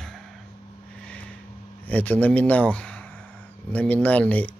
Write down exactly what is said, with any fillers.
Это номинал, номинальный